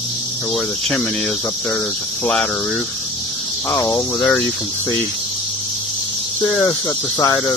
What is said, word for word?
where the chimney is up there, there's a flatter roof. Oh, over there you can see just at the side of